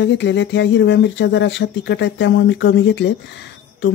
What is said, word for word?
घेतलेले आहेत. ह्या हिरव्या मिरच्या जराशा तिखट आहेत त्यामुळे मी कमी घेतलेत.